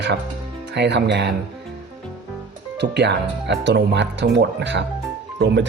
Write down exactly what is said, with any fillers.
ครับให้ทำงานทุกอย่างอัตโนมัติทั้งหมดนะครับรวมไป